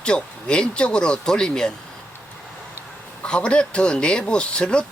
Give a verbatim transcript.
쪽 왼쪽으로 돌리면 카브레터 내부 슬롯